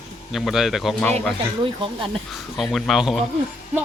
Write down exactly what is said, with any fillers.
ยังบ่ได้แต่ของเมากันจะลุยของกันของมึนเมา